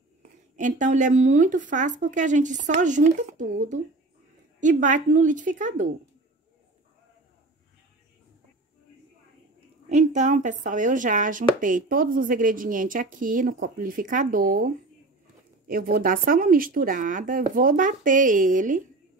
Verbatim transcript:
Então, ele é muito fácil porque a gente só junta tudo e bate no liquidificador. Então, pessoal, eu já juntei todos os ingredientes aqui no copo liquidificador. Eu vou dar só uma misturada, vou bater ele